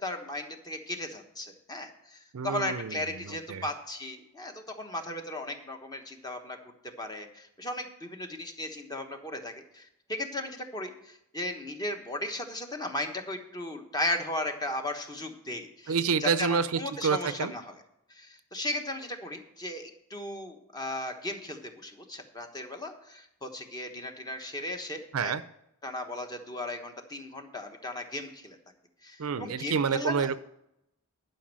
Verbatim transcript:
তার মাইন্ডের থেকে কেটে যাচ্ছে। হ্যাঁ? তখন আমি একটা ক্লারিটি হুম, যেহেতু ওকে। পাচ্ছি, হ্যাঁ? তো তখন মাথার ভেতরে অনেক রকমের চিন্তাভাবনা ঘুরতে পারে। বেশ অনেক বিভিন্ন জিনিস নিয়ে চিন্তাভাবনা করে থাকি। সেক্ষেত্রে আমি যেটা করি যে নিজের বডির সাথে, সাথে না মাইন্ডটাকেও একটু টায়ার্ড হওয়ার একটা আবার সুযোগ দেই। তো এই যে এটার যাতে জন্য আমার আসলে কি ঘুমোতে করে সমস্যা থাকেন? না হয়। তো সেক্ষেত্রে আমি যেটা করি যে একটু আ গেম খেলতে বসি, বুঝছেন? রাতের বেলা হচ্ছে গিয়ে ডিনার-টিনার সেরে এসে, হ্যাঁ? হ্যাঁ। টানা বলা যায় দুই আড়াই ঘন্টা তিন ঘন্টা আমি টানা গেম খেলে থাকি। হুম, এবং এটা কি গেম মানে খেললে কোন না এর